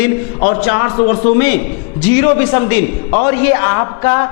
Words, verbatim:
दिन और चार सौ वर्षों में जीरो विषम दिन। और ये आपका